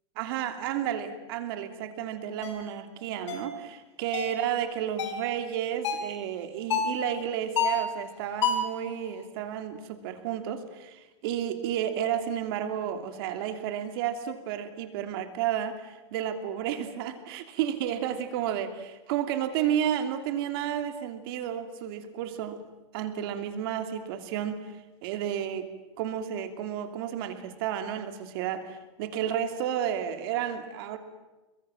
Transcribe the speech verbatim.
Ajá, ándale, ándale, exactamente, es la monarquía, ¿no? Que era de que los reyes eh, y, y la iglesia, o sea, estaban muy, estaban súper juntos y, y era, sin embargo, o sea, la diferencia súper, hipermarcada de la pobreza y era así como de, como que no tenía, no tenía nada de sentido su discurso ante la misma situación eh, de cómo se, cómo, cómo se manifestaba, ¿no? En la sociedad, de que el resto de, eran